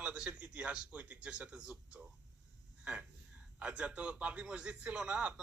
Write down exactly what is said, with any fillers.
বাংলাদেশের ইতিহাস ঐতিহ্যের সাথে যুক্ত। হ্যাঁ, আর যত বাবরি মসজিদ ছিল না